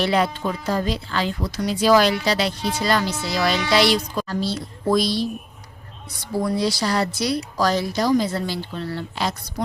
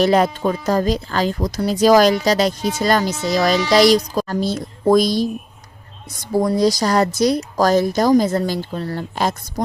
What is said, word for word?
তেল অ্যাড করতে হবে। আমি প্রথমে যে অয়েলটা দেখিয়েছিলাম আমি সেই অয়েলটাই ইউজ করি। আমি ওই স্পুনের সাহায্যে অয়েলটাও মেজারমেন্ট করে নিলাম। এক স্পুন